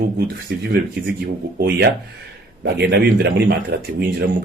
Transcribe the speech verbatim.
dufite ivyumviro bikiza igihugu oya bagenda bimvira muri mentality winjira mu